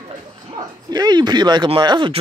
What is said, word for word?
Yeah, you pee like a mouse. That's a